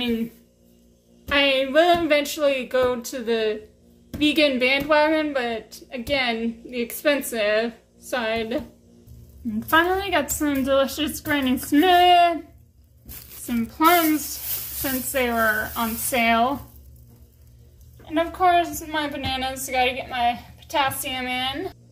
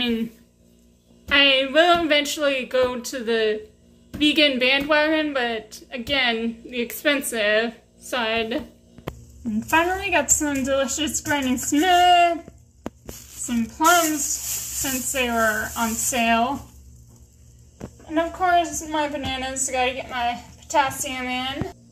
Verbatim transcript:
And I will eventually go to the vegan bandwagon, but again, the expensive side. And finally got some delicious Granny Smith, some plums since they were on sale. And of course, my bananas, gotta get my potassium in.